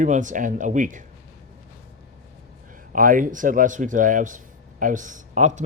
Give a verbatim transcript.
three months and a week. I said last week that I was, I was optimistic